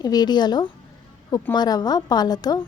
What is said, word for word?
ఈ వీడియోలో ఉప్మా రవ్వ పాలతో